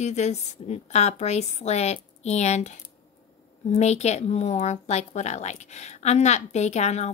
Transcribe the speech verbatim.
do this uh, bracelet and make it more like what I like. I'm not big on all